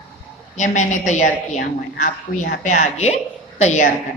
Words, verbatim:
ये मैंने तैयार किया हुआ है, आपको यहाँ पे आगे तैयार करना।